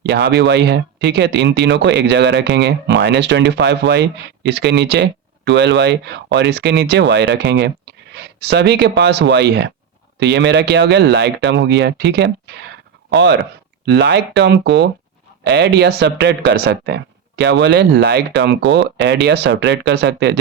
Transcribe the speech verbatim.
यहाँ भी y है, ठीक है। तो इन तीनों को एक जगह रखेंगे, माइनस ट्वेंटी फाइव वाई, इसके नीचे ट्वेल्व वाई और इसके नीचे y रखेंगे। सभी के पास y है, तो ये मेरा क्या हो गया, लाइक टर्म हो गया, ठीक है। और लाइक टर्म को ऐड या सब्ट्रैक्ट कर सकते हैं, क्या बोले, लाइक टर्म को ऐड या सब्ट्रैक्ट कर सकते हैं।